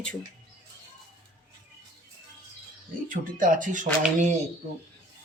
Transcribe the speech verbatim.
কিছু এই ছুটিতে আছি সবাই নিয়ে একটু